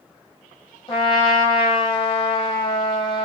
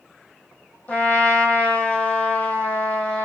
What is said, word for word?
(no speech)